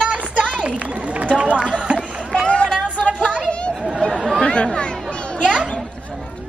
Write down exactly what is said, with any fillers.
Nice day. Dollar. Anyone else want to play? Yeah?